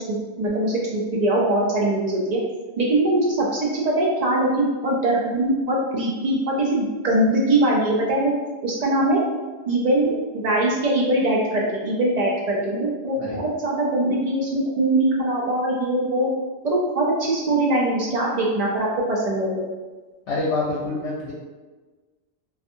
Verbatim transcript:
मतलब उसे छूट भी दिया हो, बहुत सारी मूवीज होती है, लेकिन वो मुझे सबसे अच्छी पता है क्या लगी, बहुत डरावनी, बहुत क्रीपी, बहुत ऐसी गंदगी वाली है, पता है वो, उसका नाम है इविल राइज या इविल डेथ करके, इविल डेथ करके, मतलब अरे बहुत ज्यादा गंदगी है उसमें, खून ही खराबा, ये वो, और वो बहुत अच्छी स्टोरी लाइन है उसकी, आप देखना अगर आपको पसंद है तो। अरे वाह, बिल्कुल मैं